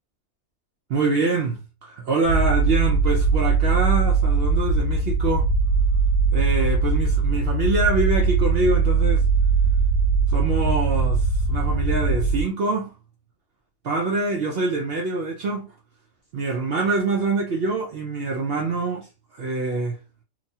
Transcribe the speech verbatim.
Muy bien. Hola, Jan. Pues por acá, saludando desde México. Eh, pues mis- mi familia vive aquí conmigo, entonces somos una familia de cinco. Padre, yo soy el de medio, de hecho. Mi hermana es más grande que yo y mi hermano eh,